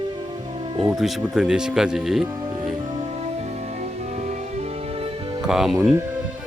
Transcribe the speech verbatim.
오후 두 시부터 네 시까지 가문